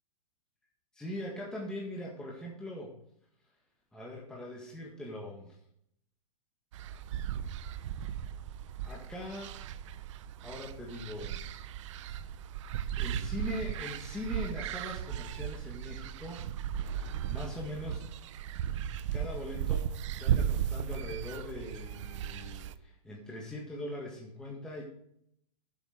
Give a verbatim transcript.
Sí, acá también, mira, por ejemplo, a ver, para decírtelo, acá, ahora te digo, el cine, el cine en las salas comerciales en México, más o menos cada boleto se anda costando alrededor de entre siete dólares cincuenta y